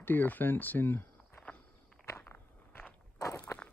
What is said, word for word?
deer fencing.